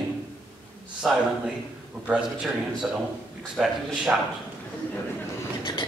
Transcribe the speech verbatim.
silently. We're Presbyterians, so I don't expect you to shout.